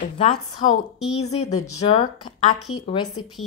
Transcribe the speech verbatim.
That's how easy the jerk ackee recipe